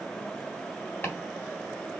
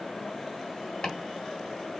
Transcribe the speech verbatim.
(no speech)